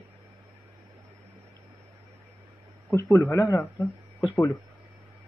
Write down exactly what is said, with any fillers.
ku sepuluh lah nak, ku sepuluh.